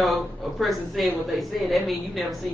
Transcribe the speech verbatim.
a person saying what they said, that means you never seen